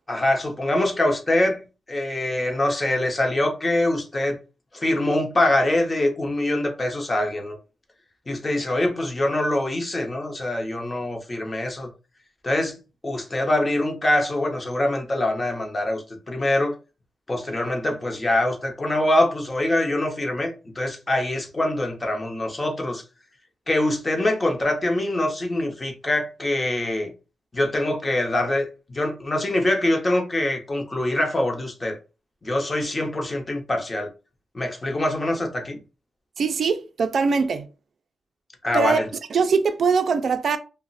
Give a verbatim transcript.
Ajá, supongamos que a usted, eh, no sé, le salió que usted firmó un pagaré de un millón de pesos a alguien, ¿no? Y usted dice, oye, pues yo no lo hice, ¿no? O sea, yo no firmé eso. Entonces, usted va a abrir un caso, bueno, seguramente la van a demandar a usted primero, posteriormente, pues ya usted con abogado, pues oiga, yo no firmé. Entonces, ahí es cuando entramos nosotros. Que usted me contrate a mí no significa que yo tengo que darle, yo, no significa que yo tengo que concluir a favor de usted. Yo soy cien por ciento imparcial. ¿Me explico más o menos hasta aquí? Sí, sí, totalmente. Ah, Pero vale. yo sí te puedo contratar